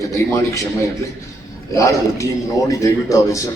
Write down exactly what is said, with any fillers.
ದಯಮಾಡಿ ಕ್ಷಮೆ ಇರಲಿ. ಯಾರು ಟೀಮ್ ನೋಡಿ ದಯವಿಟ್ಟು ಅವ್ರ ಹೆಸರು